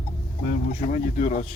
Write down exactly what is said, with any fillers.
Benim hoşuma gidiyor açıkçası.